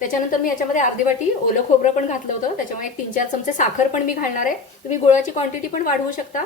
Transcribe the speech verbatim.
त्याच्यानंतर मी याच्यामध्ये अर्धी वाटी ओलं खोबरं पण घातलं होतं, त्याच्यामुळे एक तीन चार चमचे साखर पण मी घालणार आहे. तुम्ही गुळाची क्वांटिटी पण वाढवू शकता.